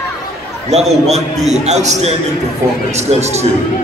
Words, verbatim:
Level one B, outstanding performance, goes to